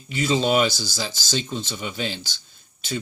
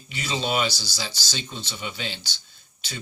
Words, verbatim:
utilises that sequence of events to